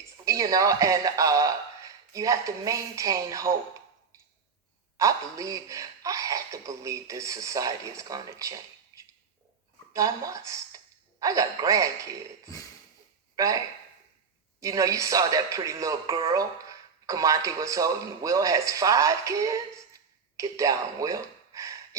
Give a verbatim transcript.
you know, and uh, you have to maintain hope. I believe, I have to believe this society is going to change. I must. I got grandkids, right? You know, you saw that pretty little girl Kamonte was holding. Will has five kids. Get down, Will.